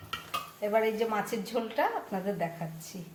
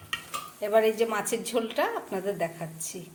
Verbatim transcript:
এবার এই যে মাছের ঝোলটা আপনাদের দেখাচ্ছি।